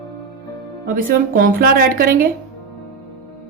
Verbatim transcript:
अब इसमें हम कॉर्नफ्लावर ऐड करेंगे।